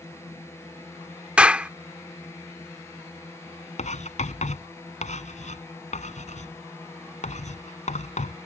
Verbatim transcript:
(no speech)